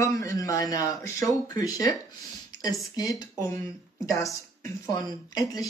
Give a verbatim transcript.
Willkommen in meiner Showküche. Es geht um das von etlichen